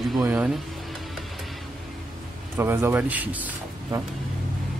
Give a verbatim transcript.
de Goiânia através da O L X, tá?